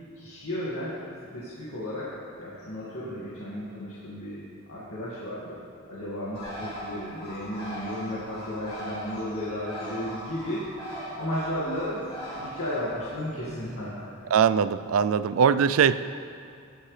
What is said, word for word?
Kişiye özel spesifik olarak, ya, şunu atıyorum da geçen gün tanıştığım bir arkadaş vardı. Acaba nasıl tepki verir, beğenir mi, yorum yaparsa belki ben de oraya davet ederim gibi amaçlarla hikâye yapmışlığım kesin. Anladım, anladım. Orada şey